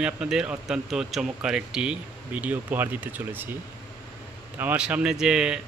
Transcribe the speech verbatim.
আমি আপনাদের অত্যন্ত চমৎকার একটি ভিডিও উপহার দিতে চলেছি। আমার সামনে যে